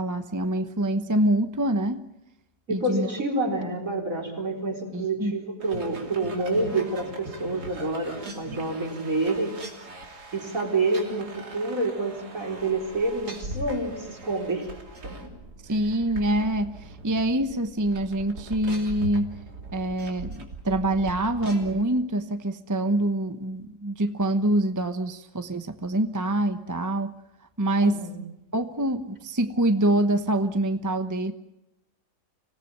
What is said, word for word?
falar assim, é uma influência mútua, né? E, e positiva, de... né, Bárbara? Acho que é uma influência positiva para o mundo e para as pessoas agora, os mais jovens verem e saber que no futuro, depois de ficar envelhecer, não precisam se esconder. Sim, é. E é isso, assim, a gente é, trabalhava muito essa questão do, de quando os idosos fossem se aposentar e tal, mas pouco se cuidou da saúde mental dele.